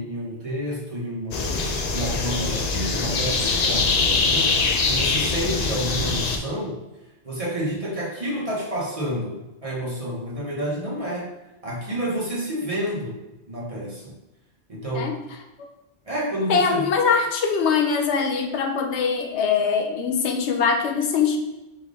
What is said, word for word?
em um texto, em uma, em alguma notícia, uma peça, você sente alguma emoção, você acredita que aquilo está te passando a emoção, mas na verdade não é. Aquilo é você se vendo na peça. Então, é. É, quando tem você... algumas artimanhas ali para poder é, incentivar aquele sentimento.